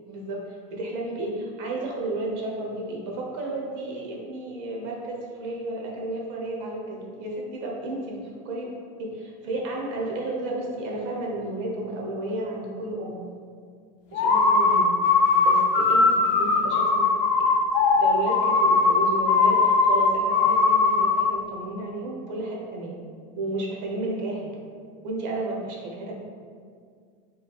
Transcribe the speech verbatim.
بالضبط، بتحلمي بإيه؟ عايزة آخد الولد مش عارفة أوديه فين، بافكّر أودّي ابني مركز فلاني والّا الأكاديمية الفلانية يتعلم كذا، يا ستي طَب أنتِ بتفكّري في إيه؟ فهي قعدنا أنا في الآخر قُلت لها بُصّي أنا فاهمة إن الولاد هم أولوية عند كل أم، ده شيء مفروغ منه، بس أنتِ أنتِ كشخص أنتِ لو الولاد كبروا واتجوزوا، لو الولاد خلاص إحنا بنحس إن الولاد إحنا مطمنين عليهم وكل حاجة تمام، ومش محتاجين من نجاحِك، وأنتِ قاعدة ما وراكيش حاجة هت